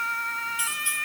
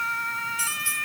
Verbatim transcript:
(no speech)